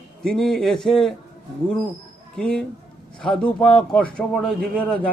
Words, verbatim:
তিনি এসে গুরু কি সাধু পাওয়া কষ্ট বড় জীবের